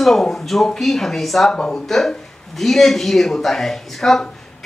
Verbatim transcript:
Slow, जो कि हमेशा बहुत धीरे धीरे होता है। इसका